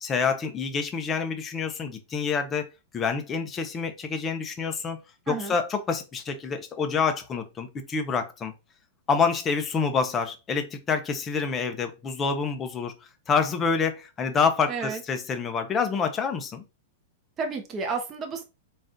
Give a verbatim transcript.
Seyahatin iyi geçmeyeceğini mi düşünüyorsun? Gittiğin yerde güvenlik endişesi mi çekeceğini düşünüyorsun? Hı hı. Yoksa çok basit bir şekilde, işte, ocağı açık unuttum, ütüyü bıraktım, aman, işte, evi su mu basar, elektrikler kesilir mi evde, buzdolabı mı bozulur tarzı, böyle, hani, daha farklı Evet. streslerin mi var? Biraz bunu açar mısın? Tabii ki. Aslında bu s